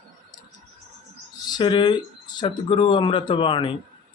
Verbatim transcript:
श्री सतगुरु अमृतवाणी।